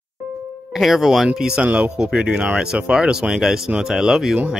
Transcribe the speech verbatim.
Hey everyone, peace and love. Hope you're doing alright so far. Just want you guys to know that I love you.